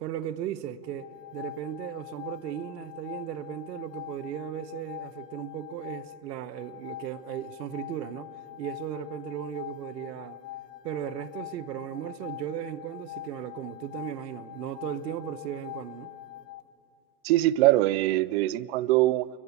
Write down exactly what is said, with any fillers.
Pero lo que tú dices, que de repente o son proteínas, está bien, de repente lo que podría a veces afectar un poco es la, el- lo que hay- son frituras, ¿no? Y eso de repente es lo único que podría... Pero de resto sí, pero un almuerzo yo de vez en cuando sí que me lo como. Tú también, imagino. No todo el tiempo, pero sí de vez en cuando, ¿no? Sí, sí, claro, eh, de vez en cuando